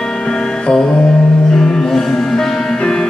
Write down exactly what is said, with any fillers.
Oh.